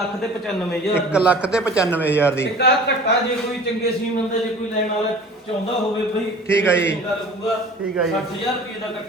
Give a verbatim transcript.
ਲੱਖ ਤੇ ਪਚਾਨਵੇਂ ਹਜ਼ਾਰ ਇੱਕ ਲੱਖ ਤੇ ਪਚਾਨਵੇਂ ਹਜ਼ਾਰ ਦੀ ਇੱਕ ਘੱਟਾ ਜੇ ਕੋਈ ਚੰਗੇ ਸੀਮਨ ਦਾ ਜੇ ਕੋਈ ਲੈਣ ਵਾਲਾ ਚਾਹੁੰਦਾ ਹੋਵੇ ਬਈ ਠੀਕ ਹੈ ਜੀ ਠੀਕ ਹੈ ਜੀ ਸੱਠ ਹਜ਼ਾਰ ਰੁਪਏ ਦਾ ਘੱਟਾ